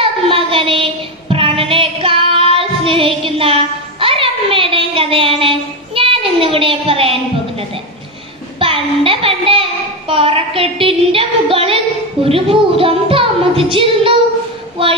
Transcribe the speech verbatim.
മകനെ പ്രാണനേക്കാൾ സ്നേഹിക്കുന്ന ഒരമ്മയുടെയും കഥയാണ് ഞാൻ ഇന്നിവിടെ പറയാൻ പോകുന്നത്. പണ്ട് പണ്ട് പാറക്കെട്ടിന്റെ മുകളിൽ ഒരു ഭൂതം താമസിച്ചിരുന്നു.